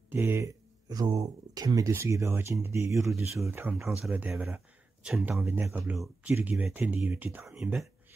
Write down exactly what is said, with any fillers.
데 로 캠메디스기 배워진디 유로디스 탐탐사라 대베라 천당의 내가블로 찌르기베 텐디기베 뒤당민베